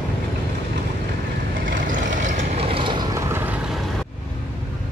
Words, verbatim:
(no speech)